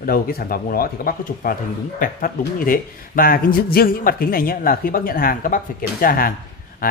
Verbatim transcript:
đầu cái sản phẩm của nó thì các bác cứ chụp vào thành đúng pẹt phát đúng như thế. Và cái riêng những mặt kính này nhé, là khi bác nhận hàng các bác phải kiểm tra hàng.